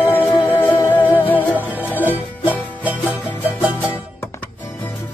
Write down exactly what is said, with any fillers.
(no speech)